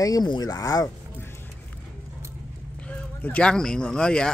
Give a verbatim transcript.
cái mùi lạ, nó tráng miệng lần đó vậy.